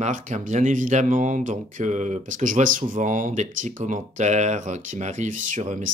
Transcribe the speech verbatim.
Marc, hein, bien évidemment, donc, euh, parce que je vois souvent des petits commentaires euh, qui m'arrivent sur euh, mes